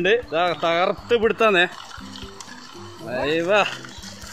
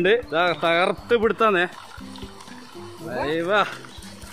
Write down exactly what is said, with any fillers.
തകർത്ത് പിടുത്താന്നേ.